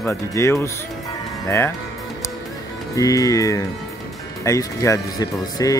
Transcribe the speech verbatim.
de Deus, né? E é isso que eu quero dizer para vocês.